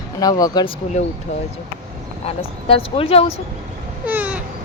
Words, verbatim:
અને વગર સ્કૂલે ઉઠાવે છે. આને તારે સ્કૂલ જવું છે?